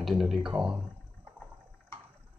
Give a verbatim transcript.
Identity calling.